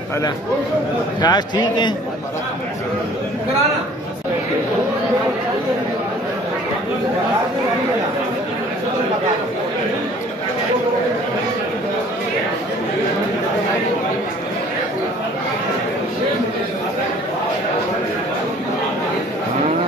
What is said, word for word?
Cash ठीक है।